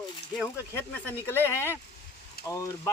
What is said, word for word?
गेहूं के खेत में से निकले हैं और